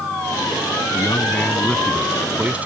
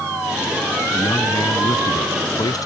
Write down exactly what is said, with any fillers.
The young man lifted it, placed